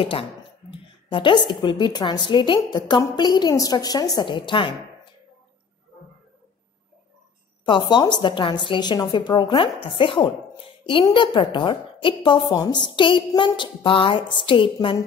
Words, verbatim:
time. That is, it will be translating the complete instructions at a time. Performs the translation of a program as a whole. Interpreter, it performs statement by statement